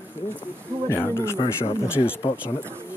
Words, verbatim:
Yeah, it looks very sharp. You can see the spots on it.